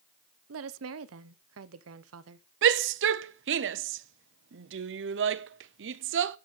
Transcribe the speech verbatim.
Let us marry then, cried the grandfather. Mister Penis, do you like pizza?